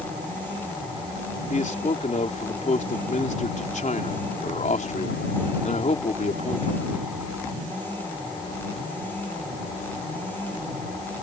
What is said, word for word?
He is spoken of for the post of Minister to China, or Austria, and I hope will be appointed.